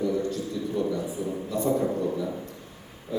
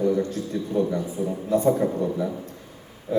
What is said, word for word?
olarak ciddi problem, sorun, nafaka problem.